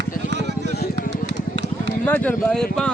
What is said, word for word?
Imagine by a